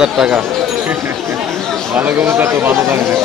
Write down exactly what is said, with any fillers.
টাকা ভালো কবুতর তো ভালো দাম।